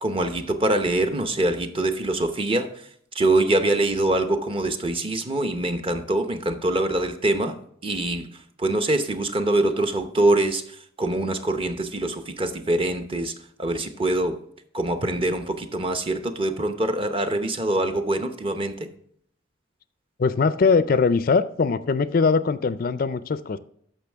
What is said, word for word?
como alguito para leer, no sé, alguito de filosofía. Yo ya había leído algo como de estoicismo y me encantó, me encantó la verdad el tema y pues no sé, estoy buscando a ver otros autores, como unas corrientes filosóficas diferentes, a ver si puedo como aprender un poquito más, ¿cierto? ¿Tú de pronto has has revisado algo bueno últimamente? Pues más que, que revisar, como que me he quedado contemplando muchas cosas.